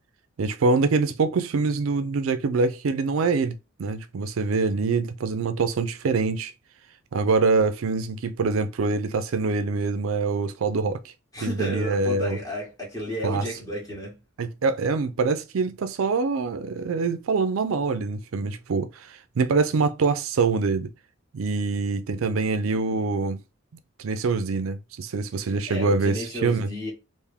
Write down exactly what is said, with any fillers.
E, tipo, é um daqueles poucos filmes do, do Jack Black que ele não é ele, né? Tipo, você vê ali, ele tá fazendo uma atuação diferente. Agora, filmes em que, por exemplo, ele tá sendo ele mesmo é o Escola do Rock. Aquele dali Pô, é tá, o a- aquele ali é o Jack clássico. Black, né? É, é- parece que ele tá só é, falando normal ali no filme, tipo, nem parece uma atuação dele. E tem também ali o Tenacious D, né? Não sei se você já chegou É, a o ver esse Tenacious filme. D.